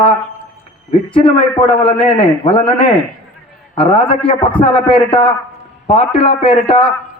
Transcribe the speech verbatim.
విచ్ఛిన్నమైపోవడం వలనే వలననే రాజకీయ పక్షాల పేరిట, పార్టీల పేరిట